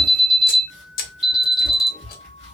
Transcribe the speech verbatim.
(no speech)